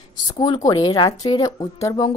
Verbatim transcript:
school করে রাত্রিরে উত্তরবঙ্গ